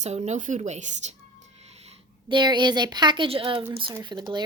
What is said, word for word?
So no food waste. There is a package of, I'm sorry for the glare.